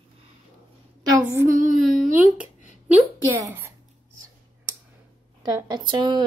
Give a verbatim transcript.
Nou, niet, niet yes. Dat is zo.